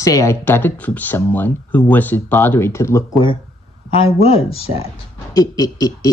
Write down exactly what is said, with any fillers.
Say I got it from someone who wasn't bothering to look where I was at. It, it, it, it.